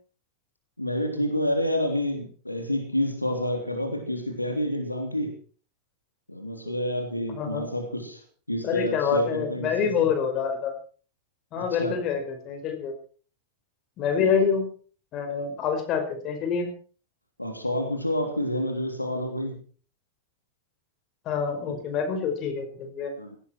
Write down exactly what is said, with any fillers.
मैं भी ठीक हूँ। अरे यार अभी ऐसी क्विज थोड़ा सा कर रहा था, क्विज की तैयारी एक एग्जाम की। तो मैं सोचा यार कि हाँ हाँ। तुम्हारे साथ कुछ क्विज अरे क्या बात शेयर है, करते हैं मैं भी कुछ। बोर हो रहा था। हाँ अच्छा। बिल्कुल शेयर करते हैं, चलिए। मैं भी रेडी हूँ। अ, आप स्टार्ट करते हैं, चलिए। आप सवाल पूछो, आपके जहन में जो भी सवाल हो कोई। हाँ ओके, मैं पूछूँ, ठीक है चलिए। हाँ।